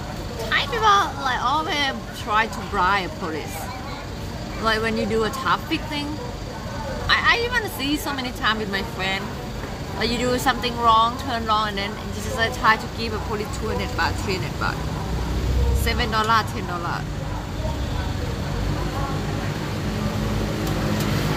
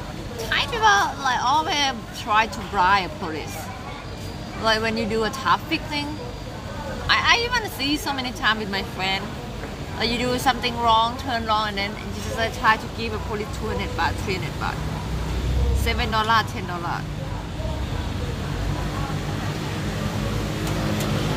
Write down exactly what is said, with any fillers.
Thai people like always try to bribe police. Like when you do a traffic thing, I, I even see so many times with my friend. Like you do something wrong, turn wrong, and then you just like try to give a police two hundred baht, three hundred baht, seven dollars, ten dollars.